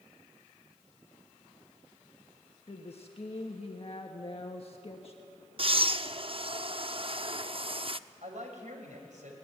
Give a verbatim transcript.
The scheme he had now sketched. I like hearing it, said